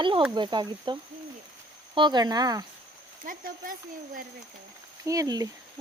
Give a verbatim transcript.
ಅಲ್ಲಿ ಹೋಗ್ಬೇಕಾಗಿತ್ತು. ಹೋಗೋಣ. ಮತ್ತೆ ವಾಪಸ್ ನೀವು ಬರ್ಬೇಕಲ್ಲ. ಇರ್ಲಿ.